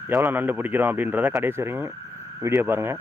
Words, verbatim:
எவ்வளோ நண்டு பிடிக்கிறோம் அப்படின்றத கடைசி வரையும் வீடியோ பாருங்கள்.